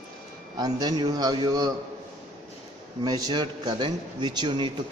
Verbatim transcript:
and then you have your measured current which you need to